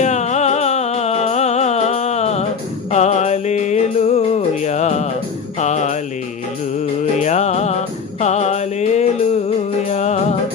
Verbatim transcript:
హల్లెలూయా హల్లెలూయా హల్లెలూయా.